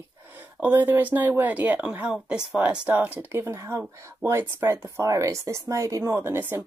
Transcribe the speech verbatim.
Although there is no word yet on how this fire started, given how widespread the fire is, this may be more than a simple